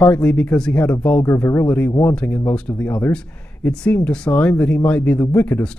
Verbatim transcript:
partly because he had a vulgar virility wanting in most of the others, it seemed to Syme that he might be the wickedest